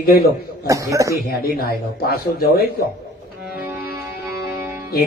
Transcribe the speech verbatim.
ગયેલો જીતથી હેડીને આવેલો પાછો જવાય તો